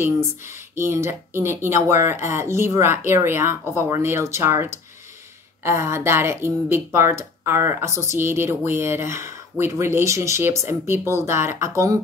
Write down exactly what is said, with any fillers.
things in, in, in our uh, Libra area of our natal chart uh, that in big part are associated with, with relationships and people that accomplish